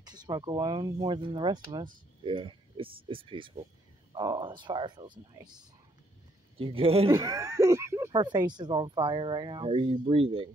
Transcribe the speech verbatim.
to smoke alone more than the rest of us. Yeah, it's it's peaceful. Oh, this fire feels nice. You good? Her face is on fire right now. Are you breathing?